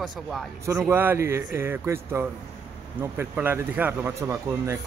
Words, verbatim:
Cosa uguali. Sono sì, uguali sì. E questo, non per parlare di Carlo, ma insomma con